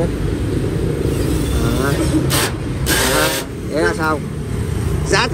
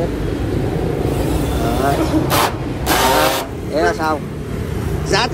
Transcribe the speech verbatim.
À, à, thế là sao? Giá